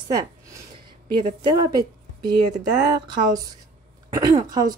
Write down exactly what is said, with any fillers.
Bu yerda bitta va bu yerda qavs qavs